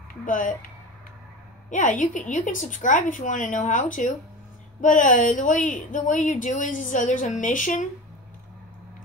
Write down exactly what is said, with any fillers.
But yeah, you can you can subscribe if you want to know how to. But uh, the way the way you do is, is uh, there's a mission.